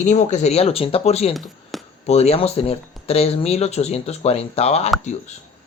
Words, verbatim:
mínimo que sería el ochenta por ciento, podríamos tener tres mil ochocientos cuarenta vatios.